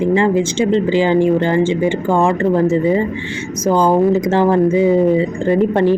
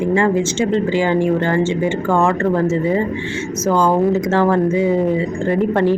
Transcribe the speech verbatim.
பார்த்திங்கன்னா வெஜிடபிள் பிரியாணி ஒரு அஞ்சு பேருக்கு ஆர்டர் வந்தது. ஸோ அவங்களுக்கு தான் வந்து ரெடி பண்ணி